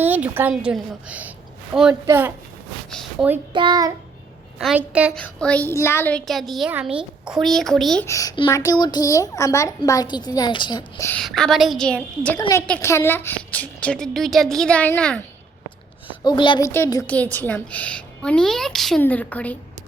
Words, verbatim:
ঢুকানোর জন্য ওটা ওইটা ওইটা ওই লাল ওইটা দিয়ে আমি খুঁড়িয়ে খুঁড়িয়ে মাটি উঠিয়ে আবার বালতিতে ঢালছিলাম। আবার ওই যে যে কোনো একটা খেলনা ছোটো দুইটা দিয়ে দেয় না, ওগুলা ভিতরে ঢুকিয়েছিলাম অনেক সুন্দর করে।